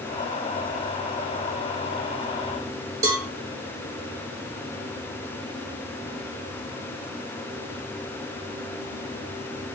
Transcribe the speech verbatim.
(no speech)